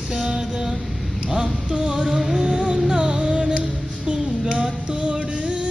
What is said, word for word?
ஆத்தோரம் நாணல் பூங்காத்தோடு